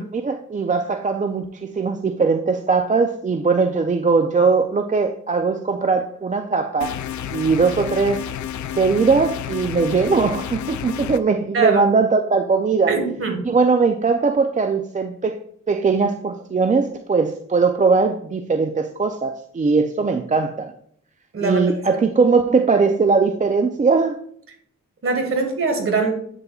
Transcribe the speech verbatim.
Mira, y vas sacando muchísimas diferentes tapas y bueno, yo digo, yo lo que hago es comprar una tapa y dos o tres bebidas y me lleno, me, me Claro. mandan tanta comida. Y bueno, me encanta porque al ser pe- pequeñas porciones, pues puedo probar diferentes cosas y esto me encanta. La verdad ¿Y es a ti cómo te parece la diferencia? la diferencia es grande.